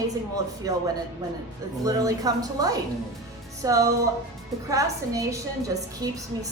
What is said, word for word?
amazing will it feel when it when it, it's literally come to light. So procrastination just keeps me